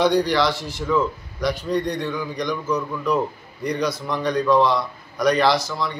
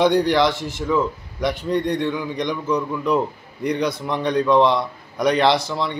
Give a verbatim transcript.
దేవి ఆశీస్సులు లక్ష్మీదేవి గెలుపు కోరుకుంటూ దీర్ఘ సుమంగళి భవ. అలాగే ఆశ్రమానికి